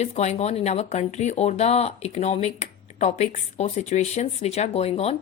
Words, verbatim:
is going on in our country or the economic topics or situations which are going on